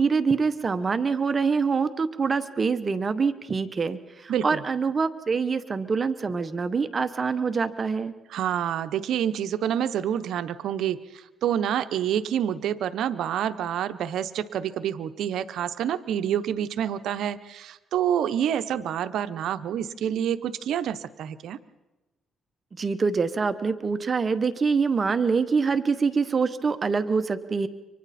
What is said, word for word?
धीरे-धीरे सामान्य हो रहे हों तो थोड़ा स्पेस देना भी ठीक है और बिल्कुल। अनुभव से ये संतुलन समझना भी आसान हो जाता है। हाँ, देखिए इन चीज़ों का ना मैं ज़रूर ध्यान रखूँगी। तो ना एक ही मुद्दे पर ना बार-बार बहस जब कभी-कभी होती है, ख़ासकर ना पीढ़ियों के बीच में होता है, तो ये ऐसा बार-बार ना हो इसके लिए कुछ किया जा सकता है क्या? जी, तो जैसा आपने पूछा है, देखिए ये मान लें कि हर किसी की सोच तो अलग हो सकती है।